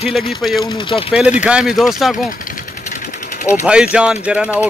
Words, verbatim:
लगी पई है उन्होंने तो पहले दिखाया मैं दोस्तां को। ओ भाईजान जरा ना वो